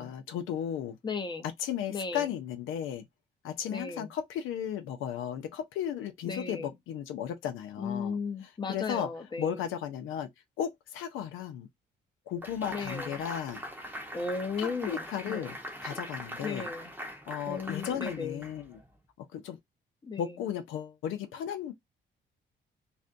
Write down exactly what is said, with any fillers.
아 저도 네. 아침에 습관이 네. 있는데 아침에 항상 네. 커피를 먹어요. 근데 커피를 빈속에 네. 먹기는 좀 어렵잖아요. 음 그래서 맞아요. 뭘 네. 가져가냐면 꼭 사과랑 고구마 네. 단계랑 오 파프리카를 네. 가져가는데 네. 어 음 네네. 예전에는 어 그 좀 먹고 네. 그냥 버리기 편한